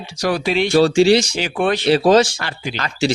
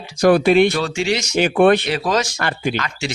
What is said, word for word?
চৌত্রিশ চৌত্রিশ একুশ একুশ আটত্রিশ আটত্রিশ